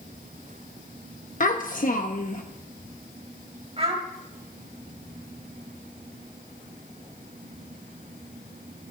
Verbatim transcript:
Ocen.